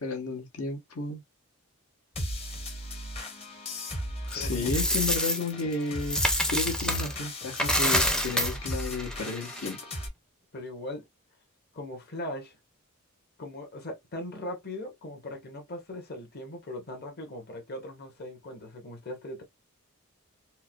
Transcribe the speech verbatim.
Parando el tiempo. Sí, es que en verdad como que creo que tiene más ventajas de tener la de parar el tiempo. Pero igual, como Flash, como, o sea, tan rápido como para que no pases el tiempo, pero tan rápido como para que otros no se den cuenta. O sea, como si estás